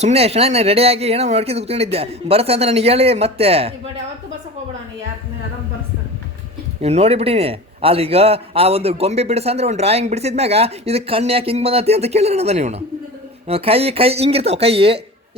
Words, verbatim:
ಸುಮ್ಮನೆ ಎಷ್ಟು ನಾನು ರೆಡಿಯಾಗಿ ಏನೋ ನೋಡ್ಕೊಂಡು ಕೂತ್ಕೊಂಡಿದ್ದೆ ಬರ್ಸ ಅಂತ ನನಗೆ ಹೇಳಿ ಮತ್ತೆ ನೀವು ನೋಡಿಬಿಟ್ಟಿನಿ ಅಲ್ಲೀಗ ಆ ಒಂದು ಗೊಂಬೆ ಬಿಡಿಸಂದ್ರೆ ಒಂದು ಡ್ರಾಯಿಂಗ್ ಬಿಡಿಸಿದ್ಮ್ಯಾಗ ಇದು ಕಣ್ಣು ಯಾಕೆ ಹಿಂಗೆ ಬಂದತಿ ಅಂತ ಕೇಳಿರೋಣ ನೀವು ಕೈ ಕೈ ಹಿಂಗಿರ್ತಾವೆ ಕೈ